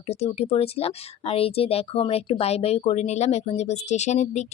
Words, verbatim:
অটোতে উঠে পড়েছিলাম। আর এই যে দেখো আমরা একটু বাই বাই করে নিলাম, এখন যাবো স্টেশনের দিকে।